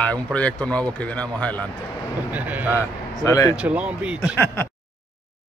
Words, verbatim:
Es un proyecto nuevo que viene más adelante. O sea, sale... Long Beach.